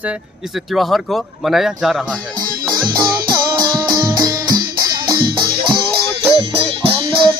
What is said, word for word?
से इस त्योहार को मनाया जा रहा है।